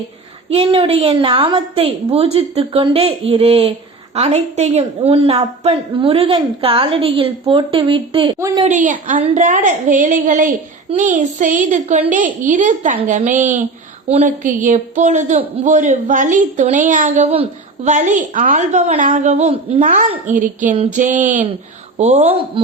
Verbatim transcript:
என்னுடைய நாமத்தை பூஜித்து கொண்டே இரு. அனைத்தையும் உன் அப்பன் முருகன் காலடியில் போட்டுவிட்டு உன்னுடைய அன்றாட வேலைகளை நீ செய்து கொண்டே இரு தங்கமே. உனக்கு எப்பொழுதும் ஒரு வழி துணையாகவும் வழி ஆள்பவனாகவும் நான் இருக்கின்றேன். ஓம்